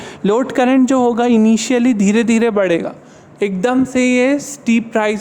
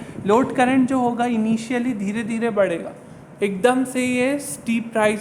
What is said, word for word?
load current जो होगा initially धीरे धीरे बढ़ेगा, एकदम से ये स्टीप राइज